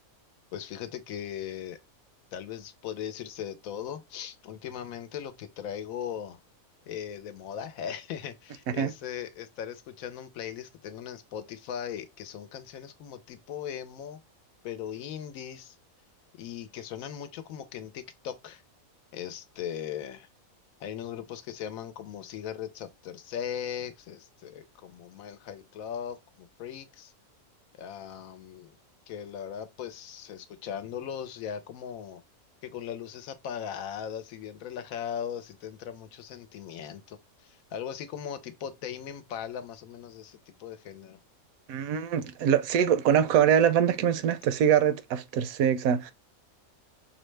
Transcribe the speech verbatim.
Pues fíjate que tal vez podría decirse de todo. Últimamente lo que traigo eh, de moda es eh, estar escuchando un playlist que tengo en Spotify que son canciones como tipo emo, pero indies y que suenan mucho como que en TikTok. Este, hay unos grupos que se llaman como Cigarettes After Sex, este, como Mile High Club, como Freaks. am, que la verdad pues escuchándolos ya como que con las luces apagadas y bien relajados y te entra mucho sentimiento. Algo así como tipo Tame Impala, más o menos de ese tipo de género. Mm, lo- sí, co- conozco ahora de las bandas que mencionaste, Cigarette, After Sex.